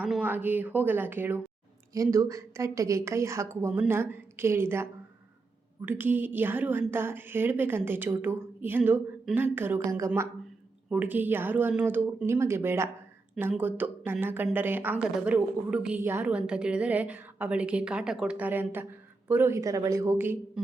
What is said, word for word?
ನಾನು ಹಾಗೆ ಹೋಗಲ್ಲ ಕೇಳು ಎಂದು ತಟ್ಟೆಗೆ ಕೈ ಹಾಕುವ ಮುನ್ನ ಕೇಳಿದ. ಹುಡುಗಿ ಯಾರು ಅಂತ ಹೇಳಬೇಕಂತೆ ಚೋಟು ಎಂದು ನಕ್ಕರು ಗಂಗಮ್ಮ. ಹುಡುಗಿ ಯಾರು ಅನ್ನೋದು ನಿಮಗೆ ಬೇಡ, ನಂಗೊತ್ತು. ನನ್ನ ಕಂಡರೆ ಆಗದವರು ಹುಡುಗಿ ಯಾರು ಅಂತ ತಿಳಿದರೆ ಅವಳಿಗೆ ಕಾಟ ಕೊಡ್ತಾರೆ ಅಂತ. ಪುರೋಹಿತರ ಬಳಿ ಹೋಗಿ